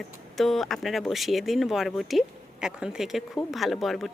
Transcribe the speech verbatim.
তো আপনারা বসিয়ে দিন বরবটি, এখন থেকে খুব ভালো বরবটি